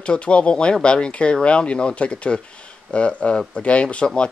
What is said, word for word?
to a twelve volt lantern battery and carry it around, you know, and take it to uh, a, a game or something like